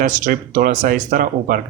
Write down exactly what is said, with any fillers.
strip थोड़ा सा इस तरह ऊपर